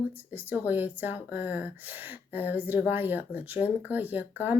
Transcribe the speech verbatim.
З цього яйця визріває личинка, яка